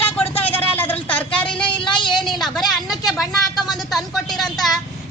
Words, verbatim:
ಕೊಡ್ತಾ ಇದಾರೆ ಅಲ್ಲ, ಅದ್ರಲ್ಲಿ ತರಕಾರಿನೇ ಇಲ್ಲ ಏನಿಲ್ಲ, ಬರೀ ಅನ್ನಕ್ಕೆ ಬಣ್ಣ ಹಾಕೊಂಬಂದು ತಂದು ಕೊಟ್ಟಿರೋಂಥ